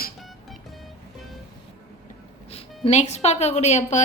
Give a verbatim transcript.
next பார்க்கக்கூடிய